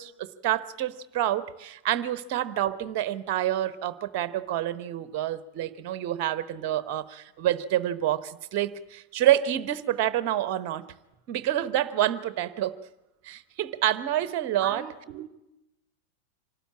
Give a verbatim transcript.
starts to sprout, and you start doubting the entire uh, potato colony you uh, like you know you have it in the uh, vegetable box. It's like, should I eat this potato now or not? Because of that one potato. It annoys a lot.